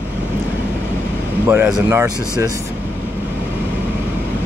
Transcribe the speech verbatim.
But as a narcissist,